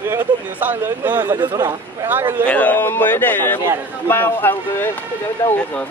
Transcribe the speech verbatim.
Tôi nhớ sang lớn. Ờ, còn số nào? Hai cái lưới mới để bao ao dưới đâu.